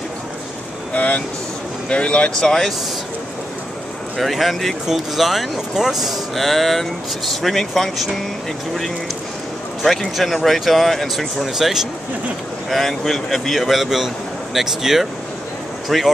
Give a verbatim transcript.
and very light size, very handy, cool design of course, and streaming function including tracking generator and synchronization, and will be available next year. Pre-order